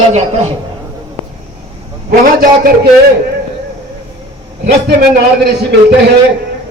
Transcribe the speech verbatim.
जाता है। वहां जाकर के रास्ते में नारद ऋषि मिलते हैं।